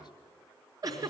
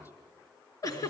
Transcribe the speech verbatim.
(no speech)